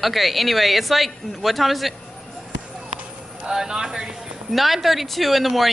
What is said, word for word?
Okay, anyway, it's like, what time is it? Uh, nine thirty-two. nine thirty-two in the morning.